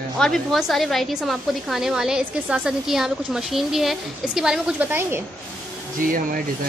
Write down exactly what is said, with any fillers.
और भी बहुत सारे वैरायटीज हम आपको दिखाने वाले हैं। इसके साथ साथ इनकी यहाँ पे कुछ मशीन भी है, इसके बारे में कुछ बताएंगे? जी, हमारे डिज़ाइन